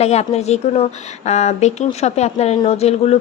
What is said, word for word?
লাগে আপনারা যে কোনো বেকিং শপে আপনারা নোজেলগুলো